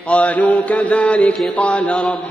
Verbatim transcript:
قالوا كذلك قال ربك